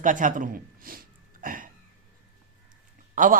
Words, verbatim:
का छात्र हूँ। अब